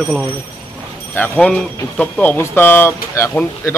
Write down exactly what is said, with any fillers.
এখন উত্তপ্ত অবস্থা এখন এটা